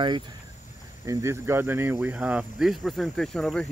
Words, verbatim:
In this gardening we have this presentation over here.